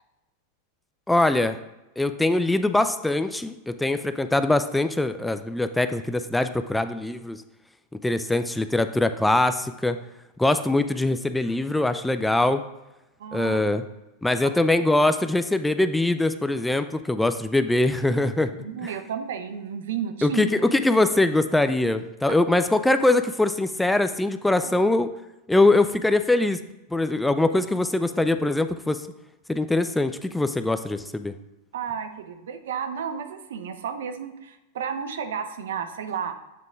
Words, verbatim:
Olha, eu tenho lido bastante, eu tenho frequentado bastante a- as bibliotecas aqui da cidade, procurado livros interessantes de literatura clássica. Gosto muito de receber livro, acho legal. Ah, mas eu também gosto de receber bebidas, por exemplo, que eu gosto de beber. Hum, eu também, um vinho O que, que- o que tinto. que você gostaria? Tá, eu- mas qualquer coisa que for sincera, assim, de coração, eu, eu, eu ficaria feliz. Por exemplo, alguma coisa que você gostaria, por exemplo, que fosse, seria interessante. O que que você gosta de receber? Ai, querido, obrigada. Não, mas assim, é só mesmo para não chegar assim, ah, sei lá.